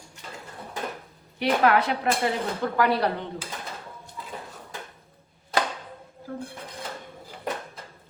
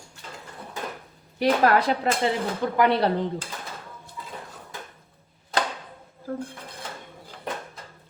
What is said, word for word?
हे पहा अशा प्रकारे भरपूर पाणी घालून घेऊ.